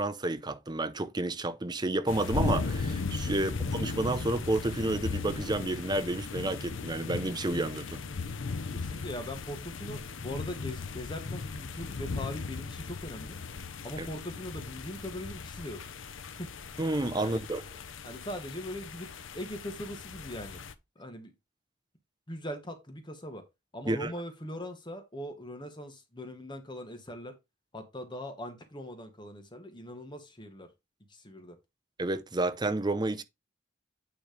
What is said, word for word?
Fransa'yı kattım ben. Çok geniş çaplı bir şey yapamadım ama şu, bu konuşmadan sonra Portofino'ya da bir bakacağım, yeri neredeymiş merak ettim. Yani bende bir şey uyandırdı. Ya ben Portofino bu arada gez, gezerken kültür ve tarih benim için çok önemli. Ama evet. Portofino'da bildiğim kadarıyla ikisi de yok. Hmm, anladım. Yani sadece böyle gidip Ege kasabası gibi yani. Hani bir, güzel tatlı bir kasaba. Ama yeah. Roma ve Floransa o Rönesans döneminden kalan eserler, hatta daha antik Roma'dan kalan eserler, inanılmaz şehirler ikisi birden. Evet, zaten Roma için